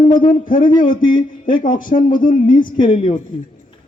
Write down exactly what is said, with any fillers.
मधून खरेदी होती, एक ऑक्शन मधून लीज केलेली होती.